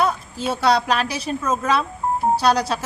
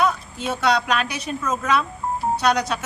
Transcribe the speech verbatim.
ఈ యొక్క plantation programme చాలా చక్కగా